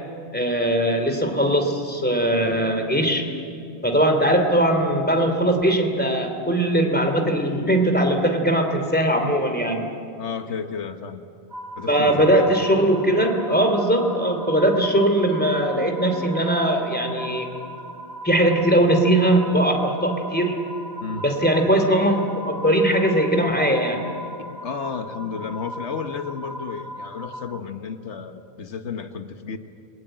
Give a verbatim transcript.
آه لسه مخلص آه جيش. فطبعا انت عارف طبعا بعد ما تخلص جيش انت كل المعلومات اللي انت اتعلمتها في الجامعه بتنساها عموما يعني. اه كده كده فاهم. بتدخل في فبدات الواقع. الشغل وكده. اه بالظبط. آه، فبدات الشغل لما لقيت نفسي ان انا يعني في حاجات كتير قوي ناسيها، بقع في اخطاء كتير. مم. بس يعني كويس ان هم مقدرين حاجه زي كده معايا يعني. اه آه، الحمد لله. ما هو في الاول لازم برضو يعملوا حسابهم ان انت بالذات انك كنت في جيش